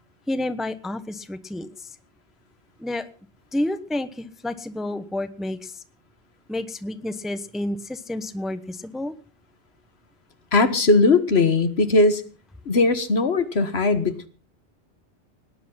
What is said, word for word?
hidden by office routines. Now, do you think flexible work makes makes weaknesses in systems more visible? Absolutely, because there's nowhere to hide bet-